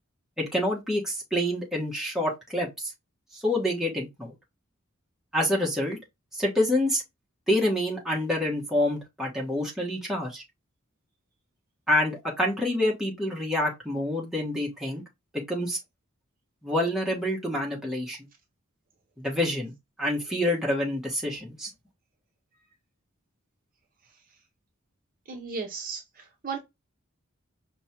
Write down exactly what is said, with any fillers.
It cannot be explained in short clips, so they get ignored. As a result, citizens they remain underinformed but emotionally charged. And a country where people react more than they think becomes vulnerable to manipulation, division, and fear driven decisions. Yes. One